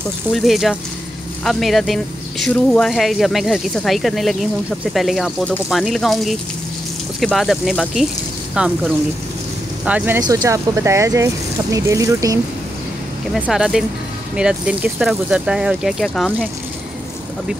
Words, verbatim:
को स्कूल भेजा। अब मेरा दिन शुरू हुआ है जब मैं घर की सफाई करने लगी हूँ। सबसे पहले यहाँ पौधों को पानी लगाऊंगी, उसके बाद अपने बाकी काम करूँगी। तो आज मैंने सोचा आपको बताया जाए अपनी डेली रूटीन कि मैं सारा दिन, मेरा दिन किस तरह गुजरता है और क्या क्या काम है। तो अभी